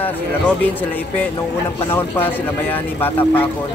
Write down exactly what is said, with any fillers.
Sila Robin, sila Ipe, noong unang panahon pa, sila Bayani, bata pa ako.